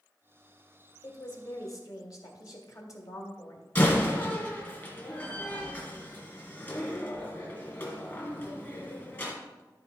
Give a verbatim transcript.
It was very strange that he should come to Longbourn.